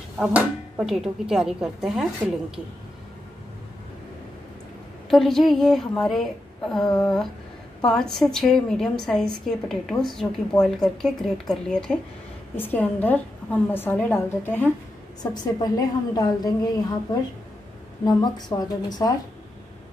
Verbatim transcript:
अब हम पोटैटो की तैयारी करते हैं फिलिंग की। तो लीजिए ये हमारे पाँच से छः मीडियम साइज़ के पोटैटोज़ जो कि बॉईल करके ग्रेट कर लिए थे, इसके अंदर हम मसाले डाल देते हैं। सबसे पहले हम डाल देंगे यहाँ पर नमक स्वाद अनुसार,